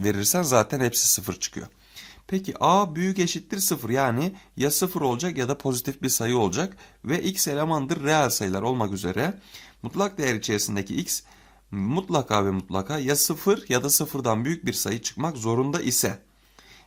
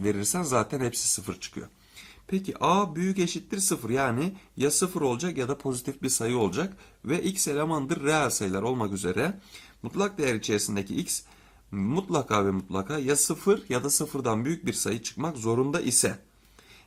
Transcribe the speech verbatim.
verirsen zaten hepsi sıfır çıkıyor. Peki a büyük eşittir sıfır, yani ya sıfır olacak ya da pozitif bir sayı olacak ve x elemandır reel sayılar olmak üzere mutlak değer içerisindeki x mutlaka ve mutlaka ya sıfır ya da sıfırdan büyük bir sayı çıkmak zorunda ise